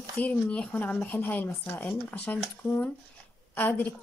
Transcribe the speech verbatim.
كتير منيح هون عم بحل هاي المسائل عشان تكون قادر